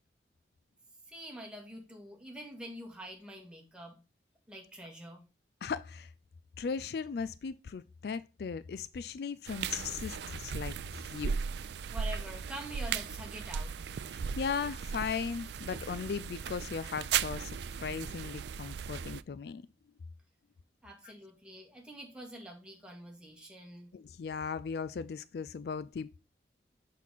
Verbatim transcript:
Same, I love you too, even when you hide my makeup like treasure. Treasure must be protected, especially from narcissists like you. Whatever, come here, let's hug it out. Yeah, fine, but only because your hugs are surprisingly comforting to me. Absolutely. I think it was a lovely conversation. Yeah, we also discussed about the